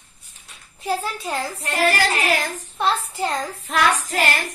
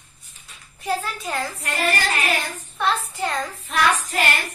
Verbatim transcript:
Present tense. Present tense. Past tense. Past tense.